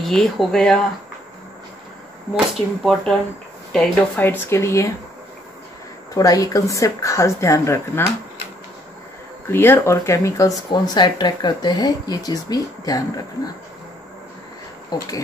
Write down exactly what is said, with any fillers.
ये हो गया मोस्ट इम्पॉर्टेंट टेरिडोफाइट्स के लिए। थोड़ा ये कंसेप्ट खास ध्यान रखना, क्लियर और केमिकल्स कौन सा अट्रैक्ट करते हैं, ये चीज़ भी ध्यान रखना। ओके।